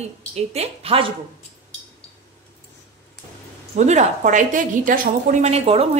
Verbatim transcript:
এতে ভাজবো। বন্ধুরা, কড়াইতে ঘিটা সমপরিমাণে গরম হয়ে